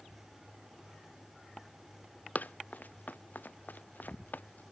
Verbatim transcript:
(no speech)